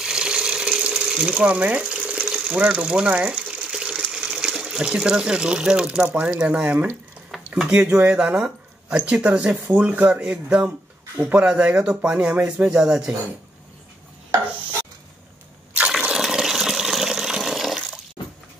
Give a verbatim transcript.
इनको हमें पूरा डुबोना है, अच्छी तरह से डूब जाए उतना पानी लेना है हमें, क्योंकि ये जो है दाना अच्छी तरह से फूल कर एकदम ऊपर आ जाएगा तो पानी हमें इसमें ज़्यादा चाहिए।